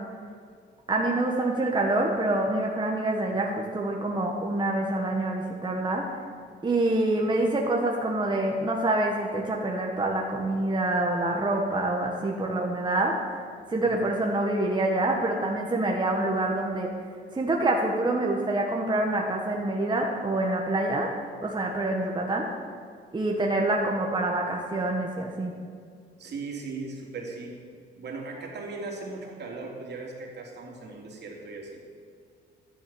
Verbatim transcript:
A mí me gusta mucho el calor, pero mi mejor amiga es de allá, justo voy como una vez al año a visitarla. Y me dice cosas como de, no sabes si te echa a perder toda la comida o la ropa o así por la humedad. Siento que por eso no viviría allá, pero también se me haría un lugar donde siento que a futuro me gustaría comprar una casa en Mérida o en la playa, o sea, pero en Yucatán, y tenerla como para vacaciones y así. Sí, sí, súper sí. Bueno, acá también hace mucho calor, pues ya ves que acá estamos en un desierto y así.